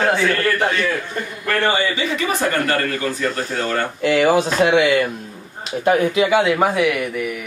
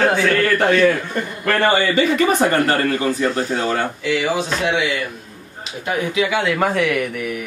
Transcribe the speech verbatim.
Sí, está bien. Bueno, eh, Benja, ¿qué vas a cantar en el concierto este de ahora? Eh, vamos a hacer... Eh, está, estoy acá además de... de